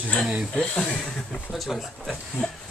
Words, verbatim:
じゃないです。